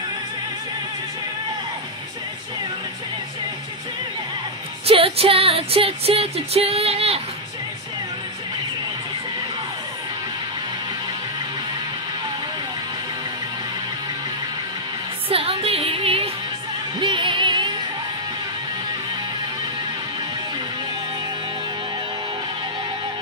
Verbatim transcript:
切切切切切切。上帝，你。